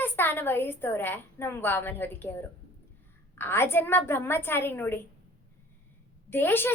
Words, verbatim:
ಸ್ಥಾನ ವಹಿಸ್ತವ್ರೆ ನಮ್ಮ ವಾಮನ ಹೊದಿಕೆ ಅವರು. ಆ ಜನ್ಮ ಬ್ರಹ್ಮಚಾರಿ ನೋಡಿ. ದೇಶ